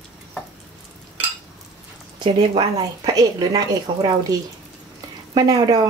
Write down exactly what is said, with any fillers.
จะเรียกว่าอะไรพระเอกหรือนางเอกของเราดีมะนาวดอง